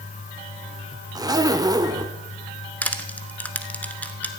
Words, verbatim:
(no speech)